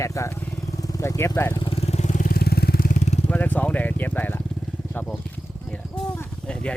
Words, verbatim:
แดดก็จะเก็บได้แล้วครับว่าสักสองแดดเก็บได้ละครับผมนี่แหละเดี๋ยว